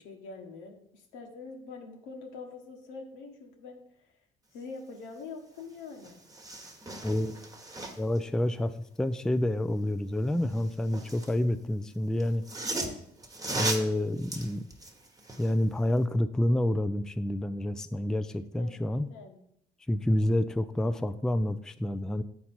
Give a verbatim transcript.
şey gelmiyor. İsterseniz hani bu konuda daha fazla ısrar etmeyin çünkü ben sizin yapacağımı yaptım yani. Evet. Yavaş yavaş hafiften şey de oluyoruz öyle mi? Hanımefendi çok ayıp ettiniz şimdi yani. E, yani hayal kırıklığına uğradım şimdi ben resmen gerçekten şu an. Çünkü bize çok daha farklı anlatmışlardı. Hani